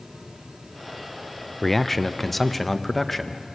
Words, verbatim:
Reaction of consumption on production.